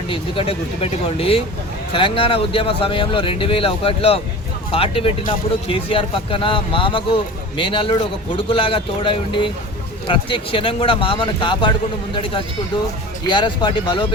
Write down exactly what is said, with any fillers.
ఎందుకంటే గుర్తుపెట్టుకోండి, తెలంగాణ ఉద్యమ సమయంలో రెండు వేల ఒకటిలో పార్టీ పెట్టినప్పుడు కేసీఆర్ పక్కన మామకు మేనల్లుడు ఒక కొడుకులాగా తోడై ఉండి ప్రతి క్షణం కూడా మామను కాపాడుకుంటూ ముందడికి వచ్చుకుంటూ టీఆర్ఎస్ పార్టీ బలో